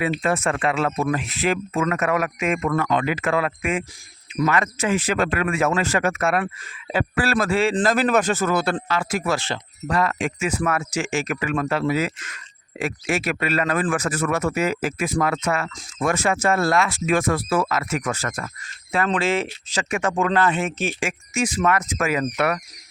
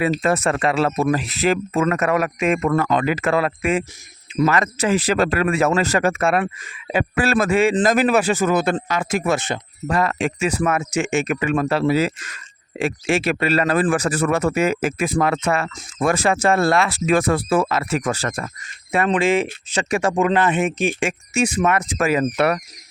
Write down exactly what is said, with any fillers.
पर्यंत सरकारला पूर्ण हिशेब पूर्ण करावा लागते, पूर्ण ऑडिट करावं लागते। मार्चच्या हिशेब एप्रिलमध्ये जाऊ नाही शकत, कारण एप्रिलमध्ये नवीन वर्ष सुरू होतं, आर्थिक वर्ष भा एकतीस मार्चचे एक एप्रिल म्हणतात, म्हणजे एक एक एप्रिलला नवीन वर्षाची सुरुवात होते। एकतीस मार्च हा वर्षाचा लास्ट दिवस असतो आर्थिक वर्षाचा। त्यामुळे शक्यता पूर्ण आहे की एकतीस मार्चपर्यंत